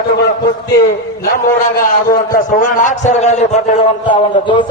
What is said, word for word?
ಡಾಕ್ಟರ್ಗಳ ಪುಸ್ತಿ ನಮ್ಮೂರಾಗ ಆಗುವಂತ ಸುವರ್ಣಾಕ್ಷರಗಳಲ್ಲಿ ಬರೆದಿಡುವಂತ ಒಂದು ದಿವಸ